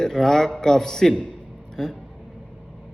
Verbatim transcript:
Ra Kaf Sin.